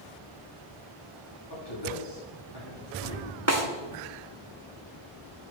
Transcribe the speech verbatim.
Up to this.